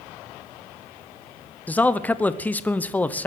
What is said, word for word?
Dissolve a couple of teaspoons full of